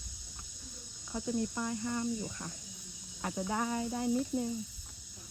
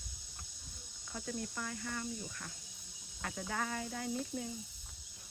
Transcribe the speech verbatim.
เขาจะมีป้ายห้ามอยู่ค่ะอาจจะได้ได้นิดนึง